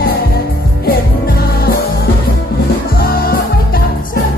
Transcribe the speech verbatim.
เห็นหน้าเธอไว้กับฉัน